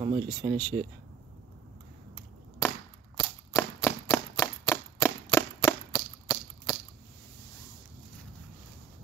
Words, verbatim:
I'm gonna just finish it.